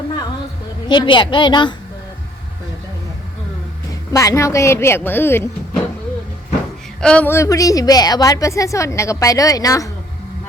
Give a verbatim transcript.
เฮ็ดเวียกเลยเนาะบ้านเฮาก็เฮ็ดเวียกมื้ออื่นเออมื้ออื่นผู้ดีสิแบะบัตรประชาชนแล้วก็ไปเลยเนาะ